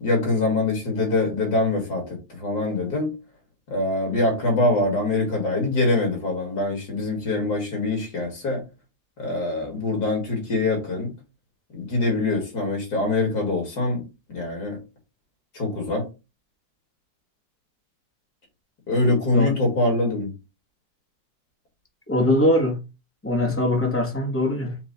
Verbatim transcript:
yakın zamanda işte dede, dedem vefat etti falan dedim. Ee, bir akraba vardı, Amerika'daydı, gelemedi falan. Ben işte bizimkilerin başına bir iş gelse e, buradan Türkiye'ye yakın gidebiliyorsun ama işte Amerika'da olsan yani çok uzak. Öyle konuyu Doğru. toparladım. O da doğru. Onu hesaba katarsan doğru diyor.